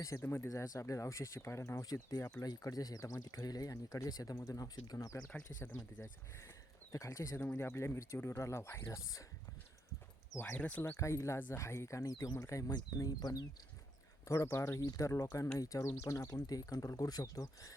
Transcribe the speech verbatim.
शेतामध्ये जायचं आपल्याला औषध शिपायला औषध ते आपलं इकडच्या शेतामध्ये ठेवलं आहे आणि इकडच्या शेतामधून औषध घेऊन आपल्याला खालच्या शेतामध्ये जायचं. तर खालच्या शेतामध्ये आपल्या मिरचीवर आला व्हायरस. व्हायरसला काही इलाज आहे का नाही ते मला काही माहीत नाही, पण थोडंफार इतर लोकांना विचारून पण आपण ते कंट्रोल करू शकतो.